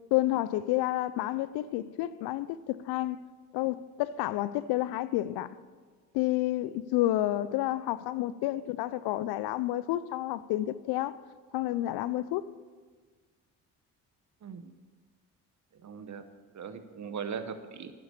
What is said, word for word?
tuần họ sẽ chia ra là bao nhiêu tiết lý thuyết, bao nhiêu tiết thực hành, và tất cả mọi tiết đều là hai tiếng cả. Thì vừa tức là học xong một tiếng chúng ta sẽ có giải lao mười phút, xong học tiếng tiếp theo, xong rồi giải lao mười phút. Ừ. Không được, rồi thì cũng gọi là hợp lý.